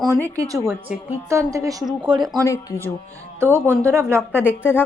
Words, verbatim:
অনেক কিছু হচ্ছে, কীর্তন থেকে শুরু করে অনেক কিছু। তো বন্ধুরা ব্লগটা দেখতে থাকো।